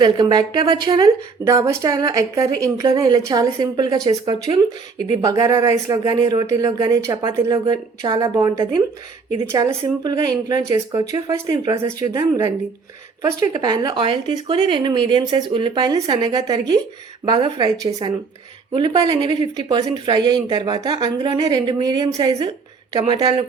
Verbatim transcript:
Welcome back to our channel. డాబా స్టైల్లో egg curry ఇంట్లోనే ఇలా చాలా సింపుల్గా చేసుకోవచ్చు. ఇది బగారా రైస్లో కానీ రోటీలో కానీ చపాతీలో కానీ చాలా బాగుంటుంది. ఇది చాలా సింపుల్గా ఇంట్లోనే చేసుకోవచ్చు. ఫస్ట్ దీని ప్రాసెస్ చూద్దాం రండి. ఫస్ట్ ఒక ప్యాన్లో ఆయిల్ తీసుకొని రెండు మీడియం సైజ్ ఉల్లిపాయలని సన్నగా తరిగి బాగా ఫ్రై చేశాను. ఉల్లిపాయలు అనేవి ఫిఫ్టీ పర్సెంట్ ఫ్రై అయిన తర్వాత అందులోనే రెండు మీడియం సైజు టమాటాలను